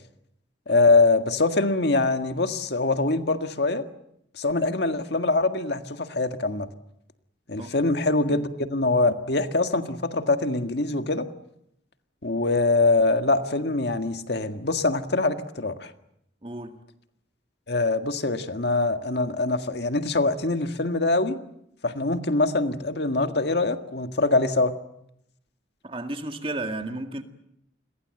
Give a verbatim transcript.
آه بس هو فيلم يعني، بص هو طويل برضو شوية، بس هو من أجمل الأفلام العربي اللي هتشوفها في حياتك عامة. الفيلم حلو جدا جدا، هو بيحكي أصلا في الفترة بتاعت الإنجليز وكده. ولا فيلم يعني يستاهل. بص أنا هقترح عليك اقتراح. قول. آه بص يا باشا، أنا أنا أنا ف... يعني أنت شوقتني للفيلم ده قوي. فإحنا ممكن مثلا نتقابل النهاردة، إيه رأيك ونتفرج عليه سوا؟ ما عنديش مشكلة يعني، ممكن.